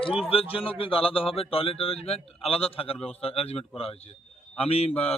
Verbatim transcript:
পুরুষদের জন্য কিন্তু আলাদাভাবে টয়লেট অ্যারেঞ্জমেন্ট আলাদা থাকার ব্যবস্থা অ্যারেঞ্জমেন্ট করা হয়েছে। আমি